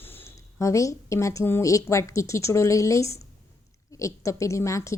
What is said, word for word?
હવે એમાંથી હું એક વાટકી ખીચડો લઈ લઈશ. એક તપેલીમાં